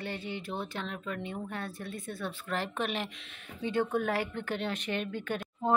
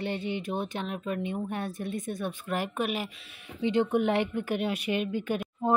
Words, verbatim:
चले जी, जो चैनल पर न्यू है जल्दी से सब्सक्राइब कर लें, वीडियो को लाइक भी करें और शेयर भी करें।